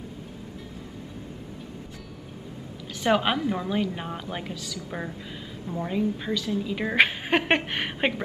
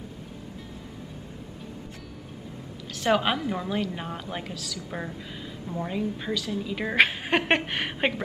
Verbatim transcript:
So I'm normally not like a super morning person eater. Like